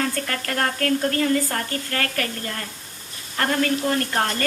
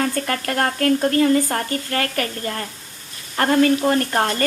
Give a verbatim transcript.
यहाँ से कट लगा के इनको भी हमने साथ ही फ्राई कर लिया है। अब हम इनको निकाल लें।